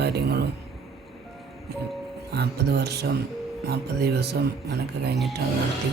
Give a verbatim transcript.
കാര്യങ്ങളും നാൽപ്പത് വർഷം നാൽപ്പത് ദിവസം അങ്ങനെയൊക്കെ കഴിഞ്ഞിട്ടാണ് നടത്തി